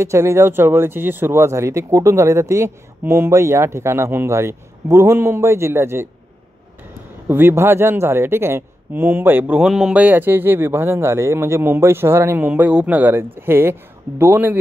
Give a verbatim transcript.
चली जाऊ चळवळीची जी सुरुवात झाली ती कुठून झाली तर ती मुंबई या ठिकाणाहून झाली। बृहन्मुंबई जिल्ह्याचे विभाजन झाले, ठीक आहे। मुंबई बृहन्मुंबई याचे जे विभाजन झाले म्हणजे मुंबई शहर आणि मुंबई उपनगर हे दोन